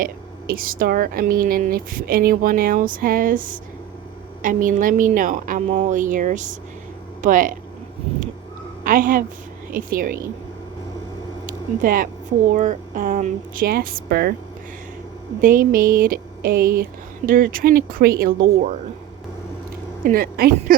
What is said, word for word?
a start. I mean, and if anyone else has, I mean, let me know. I'm all ears. But I have a theory that for um, Jasper, they made a, they're trying to create a lore. And I know